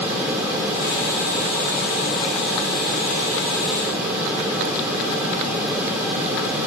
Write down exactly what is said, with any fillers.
(no speech)